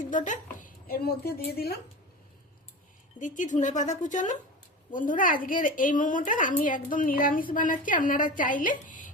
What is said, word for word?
সিদ্ধটা এর মধ্যে দিয়ে দিলাম, দিচ্ছি ধনে পাতা কুচানো। বন্ধুরা, আজকের এই মোমোটা আমি একদম নিরামিষ বানাচ্ছি, আপনারা চাইলে